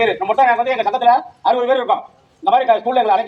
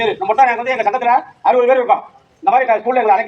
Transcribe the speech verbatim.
நம்ம தான் வந்து எங்க சட்டத்துல அறுபது பேர் இருக்கோம். இந்த மாதிரி ஸ்கூல்ல எங்களை